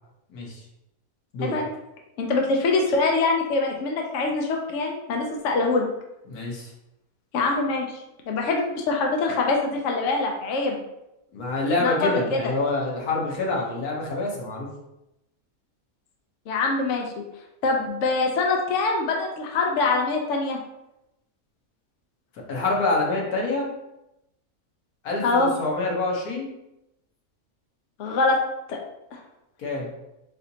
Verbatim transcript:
ماشي، دورك. أيوة. انت بتلفلي السؤال يعني كده منك عايزني اشك يعني انا لسه سألهولك. ماشي. يا عم ماشي، ما بحبش الحركات الخبيثة دي، خلي بالك عيب. مع اللعبة شفناها قبل كده، ما هي كده. هو الحرب خدعة واللعبة خباثة معروف. يا عم ماشي. طب سنة كام بدأت الحرب العالمية التانية؟ الحرب العالمية التانية اهو. ألف وتسعمية أربعة وعشرين. غلط. كام؟